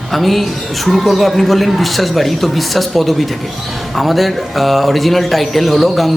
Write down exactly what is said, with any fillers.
আমি শুরু করব, আপনি বললেন বিশ্বাস বাড়ি, তো বিশ্বাস পদবী থেকে। আমাদের অরিজিনাল টাইটেল হলো গাঙ্গুলি।